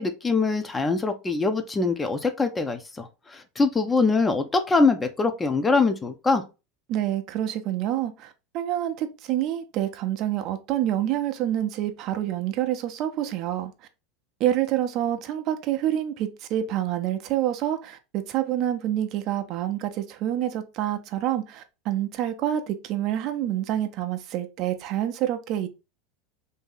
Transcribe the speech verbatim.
느낌을 자연스럽게 이어붙이는 게 어색할 때가 있어. 두 부분을 어떻게 하면 매끄럽게 연결하면 좋을까? 네, 그러시군요. 설명한 특징이 내 감정에 어떤 영향을 줬는지 바로 연결해서 써보세요. 예를 들어서 창밖에 흐린 빛이 방 안을 채워서 그 차분한 분위기가 마음까지 조용해졌다처럼 관찰과 느낌을 한 문장에 담았을 때 자연스럽게